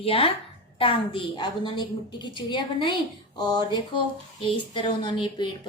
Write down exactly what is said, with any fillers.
या टांग दी। अब उन्होंने एक मिट्टी की चिड़िया बनाई और देखो ये इस तरह उन्होंने पेड़